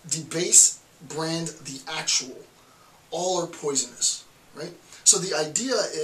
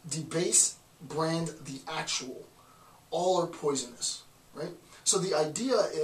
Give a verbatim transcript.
the base, brand, the actual, all are poisonous, right? So the idea